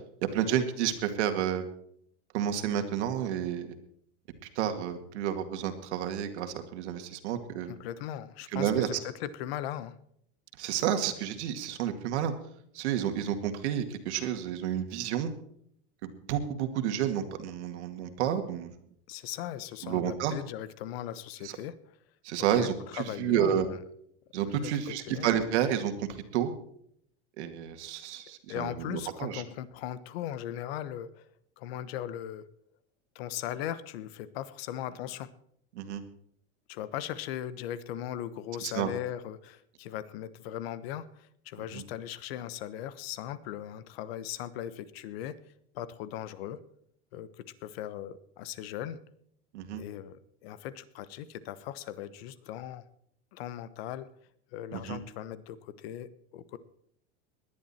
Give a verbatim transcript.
Il y a plein de jeunes qui disent: «Je préfère, heu, commencer maintenant et et plus tard, heu, plus avoir besoin de travailler grâce à tous les investissements que Complètement. Je que pense que c'est l'inverse». peut-être les plus malins, hein. C'est ça, c'est ce que j'ai dit, ce sont les plus malins. Ceux, ils ont ils ont compris quelque chose, ils ont une vision que beaucoup, beaucoup de jeunes n'ont pas n'ont n'ont n'ont pas ou C'est ça, ils se ou sont l'auront adaptés tard. directement à la C'est ça. société. C'est ça, OK, ils ont vous tout de suite vu, travaillez, heu, nous ils ont nous, tout de de suite notre vu ce qu'il côté. fallait faire, ils ont compris tôt et c ils Et ont en un plus, quand on avantage. comprend tout en général, heu, comment dire? Le ton salaire, tu fais pas forcément attention. Mmh mh. Tu vas pas chercher directement le gros C'est ça. salaire, heu, qui va te mettre vraiment bien. Tu vas Mmh juste aller mh. chercher un salaire simple, un travail simple à effectuer, pas trop dangereux, heu, que tu peux faire, heu, assez jeune Mmh et mh. heu et en fait, tu pratiques et ta force, ça va être juste dans ton mental, heu, Mmh l'argent que tu mh. vas mettre de côté au cô